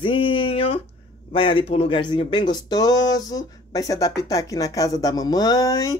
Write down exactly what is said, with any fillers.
Vai ali pro lugarzinho bem gostoso, vai se adaptar aqui na casa da mamãe.